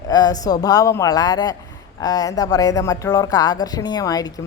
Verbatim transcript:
സ്വഭാവം വളരെ എന്താ പറയുക മറ്റുള്ളവർക്ക് ആകർഷണീയമായിരിക്കും.